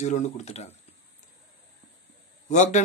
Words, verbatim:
ஜீரோன்னு கொடுத்துட்டாங்க. Work done